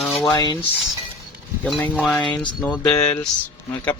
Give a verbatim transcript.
uh, wines, gaming wines, noodles, mga